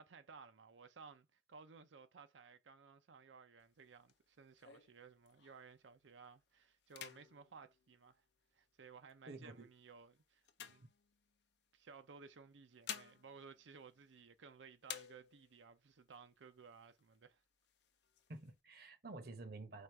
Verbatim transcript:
太大了嘛，我上高中的时候他才刚刚上幼儿园这个样子，甚至小学什么幼儿园小学啊就没什么话题嘛，所以我还蛮羡慕你有嗯比较多的兄弟姐妹，包括说其实我自己也更乐意当一个弟弟而不是当哥哥啊什么的。那我其实明白了，